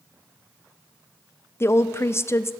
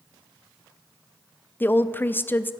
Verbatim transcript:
The old priest stood